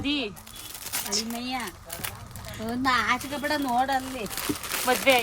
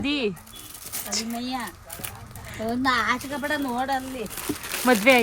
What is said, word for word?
ಅಳಿಮಯ್ಯ ನಾಚ ಕಪಡ ನೋಡಲ್ಲಿ ಮದ್ವೆ